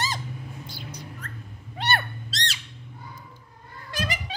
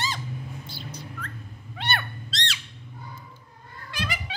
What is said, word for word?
(no speech)